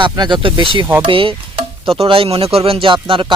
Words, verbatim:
আপনার যত বেশি হবে ততটাই মনে করবেন যে আপনার